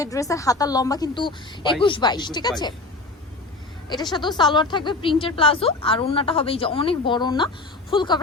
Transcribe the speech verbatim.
ড্রেসের হাতার লম্বা কিন্তু একুশ বাইশ, ঠিক আছে। এটার সাথেও সালোয়ার থাকবে প্রিন্টের প্লাজো, আর ওড়নাটা হবে এই যে অনেক বড় ওড়না, ফুল কভার